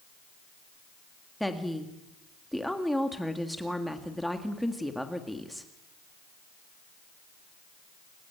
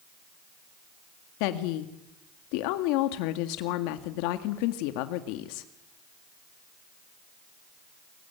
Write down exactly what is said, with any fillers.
Said he, "The only alternatives to our method that I can conceive of are these.